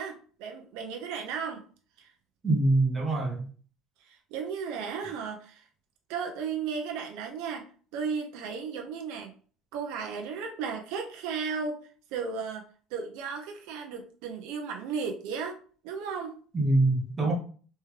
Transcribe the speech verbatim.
Bạn bạn nhớ cái đoạn đó không? Ừ, đúng rồi. Giống như là họ có tôi nghe cái đoạn đó nha, tôi thấy giống như là cô gái ấy rất là khát khao sự ờ, tự do, khát khao được tình yêu mãnh liệt vậy á, đúng không? Ừ, đúng.